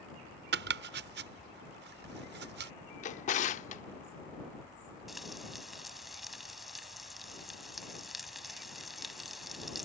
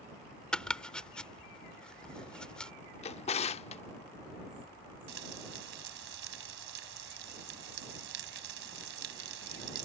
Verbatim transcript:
(no speech)